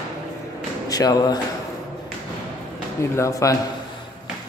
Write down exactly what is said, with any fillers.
Insya Allah. Ini delapan.